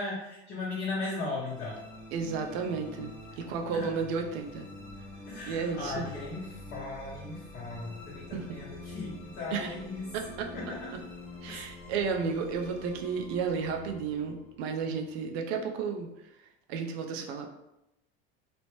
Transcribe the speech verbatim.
de uma menina mais nova, então. Exatamente. E com a coluna de oitenta. E é isso. Ah, nem fala, nem fala. Também tá vendo que tá isso. Ei, amigo, eu vou ter que ir ali rapidinho, mas a gente, daqui a pouco, a gente volta a se falar.